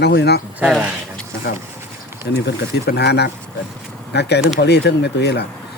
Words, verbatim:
น้องคุยเนาะใช่นะครับอันนี้เป็นกระติดปัญหานักนักแก่ทั้งพอลี่ทั้งเมตุยล่ะ